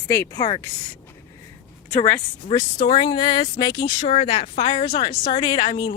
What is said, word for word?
state parks to rest, restoring this, making sure that fires aren't started. I mean,